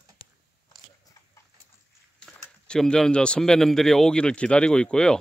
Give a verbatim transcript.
지금 저는 저 선배님들이 오기를 기다리고 있고요.